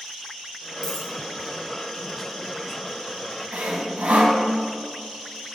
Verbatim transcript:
(no speech)